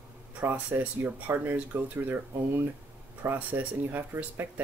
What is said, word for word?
process. Your partners go through their own process, and you have to respect that.